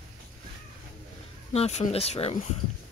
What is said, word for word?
Not from this room.